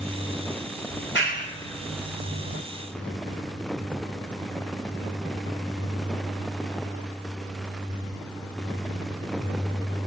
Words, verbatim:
(no speech)